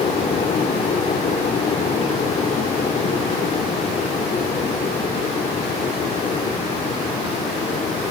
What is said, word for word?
(no speech)